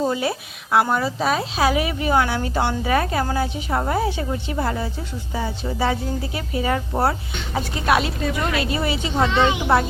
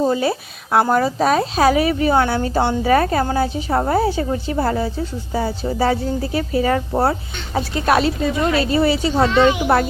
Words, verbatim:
হলে আমারও তাই। হ্যালো এভরিওয়ান, আমি তন্দ্রা। কেমন আছো সবাই? আশা করছি ভালো আছো, সুস্থ আছো। দার্জিলিং থেকে ফেরার পর আজকে কালী পুজো, রেডি হয়েছি, ঘর দর একটু বাগিয়ে